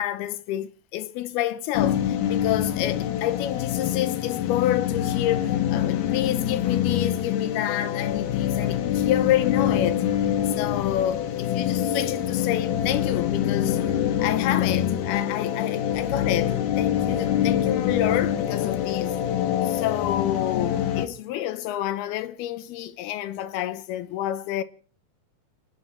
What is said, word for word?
Uh, this speak, it speaks by itself because uh, I think Jesus is, is bored to hear, um, please give me this, give me that, I need this, I need. He already know it. So if you just switch it to say thank you because I have it, I, I, I, I got it. Thank you, thank you, my Lord, because of this. So it's real. So another thing he emphasized was the